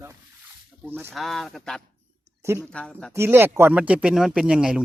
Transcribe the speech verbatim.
แล้วปูนมาทาแล้วก็ตัดที่ที่แรกก่อนมันจะเป็นมันเป็นยังไงลุง